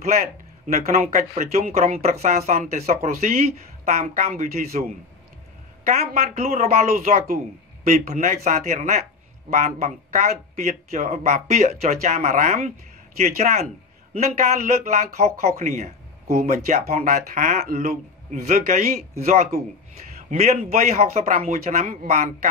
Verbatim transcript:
เพลดในขนมกัดประชุมกรมปรึกษาซอนเตสกรซีตามกรรมวิธีซูมการบัดคลูระบาลูจอกูปีพนักสาเทระนะบานบังการเปียจบาเปียจอจามารามเชี่ยวชาญนังการเลิกล้างเขาเขาเนียกูเหมือนจะพองได้ท้าลุกเจอไก่จอกูเมียนไว้หกสปรามมวยชนะบาน